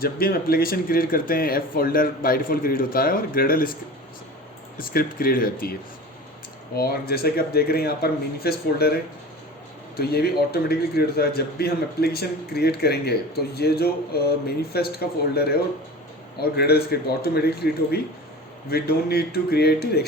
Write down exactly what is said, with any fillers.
जब भी हम एप्लीकेशन क्रिएट करते हैं F folder by default create होता है और ग्रेडल स्क्रिप्ट क्रिएट हो जाती है। और जैसा कि आप देख रहे हैं यहाँ पर मैनिफेस्ट फोल्डर है, तो ये भी ऑटोमेटिकली क्रिएट होता है। जब भी हम एप्लीकेशन क्रिएट करेंगे तो ये जो मैनिफेस्ट का फोल्डर है और और ग्रेडल स्क्रिप्ट ऑटोमेटिकली क्रिएट होगी। We don't need to create it